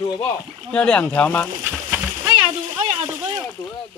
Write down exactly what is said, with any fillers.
要两条吗？哎呀，都哎呀，都个。